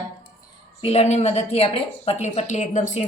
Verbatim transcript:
પિલરની મદદથી આપણે પતલી પતલી એકદમ સ્લીવ